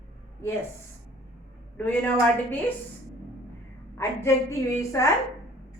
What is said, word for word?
Yes. Do you know what it is? Adjective is an